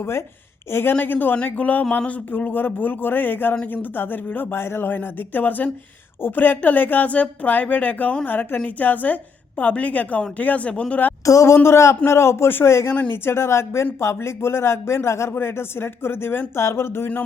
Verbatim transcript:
হবে। এখানে কিন্তু অনেকগুলো মানুষ ভুল করে ভুল করে এই কারণে কিন্তু তাদের ভিডিও ভাইরাল হয় না। দেখতে পাচ্ছেন উপরে একটা লেখা আছে প্রাইভেট অ্যাকাউন্ট আর একটা নিচে আছে পাবলিক অ্যাকাউন্ট, ঠিক আছে বন্ধুরা। তো বন্ধুরা আপনারা অবশ্যই এখানে নিচেটা রাখবেন পাবলিক বলে রাখবেন, রাখার পরে এটা সিলেক্ট করে দিবেন। তারপর দুই নম্বর